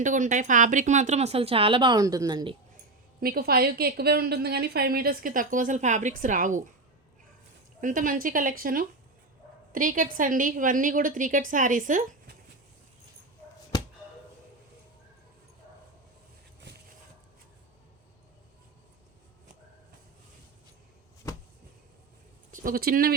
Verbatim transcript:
ఉంటాయి. ఫ్యాబ్రిక్ మాత్రం అసలు చాలా బాగుంటుందండి. మీకు ఫైవ్కి ఎక్కువే ఉంటుంది కానీ ఫైవ్ మీటర్స్కి తక్కువ అసలు ఫ్యాబ్రిక్స్ రావు. అంత మంచి కలెక్షను. త్రీ కట్స్ అండి, ఇవన్నీ కూడా త్రీ కట్ శారీస్. ఒక చిన్న